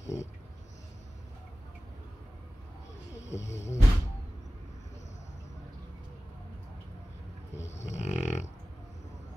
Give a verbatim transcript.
Mm-hmm.